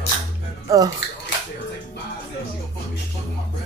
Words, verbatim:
Ugh.